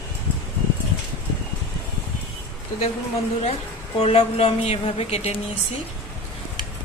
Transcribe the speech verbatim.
তো দেখুন বন্ধুরা, করলাগুলো আমি এভাবে কেটে নিয়েছি।